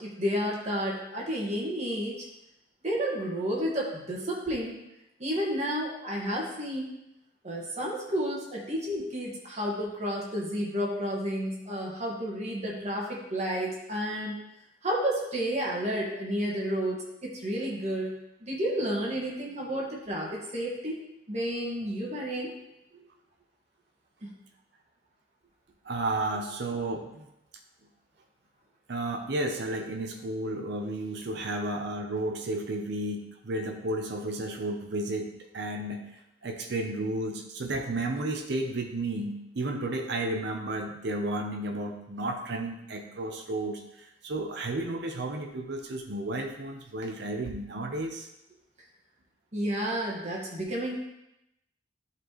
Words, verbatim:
If they are taught at a young age, they will grow with a discipline. Even now, I have seen uh, some schools are teaching kids how to cross the zebra crossings, uh, how to read the traffic lights, and how to stay alert near the roads. It's really good. Did you learn anything about the traffic safety when you were in? Uh, so Uh, yes, uh, like in school, uh, we used to have a, a road safety week where the police officers would visit and explain rules. So that memory stayed with me. Even today, I remember their warning about not running across roads. So, have you noticed how many people use mobile phones while driving nowadays? Yeah, that's becoming